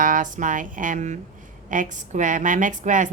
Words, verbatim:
plus my mx square. My mx square is